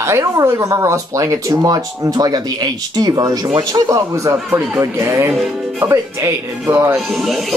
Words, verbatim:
I don't really remember us playing it too much until I got the H D version, which I thought was a pretty good game. A bit dated, but